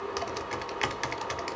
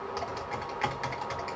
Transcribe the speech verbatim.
(no speech)